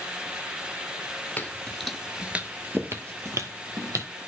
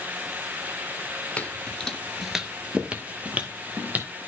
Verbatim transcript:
(no speech)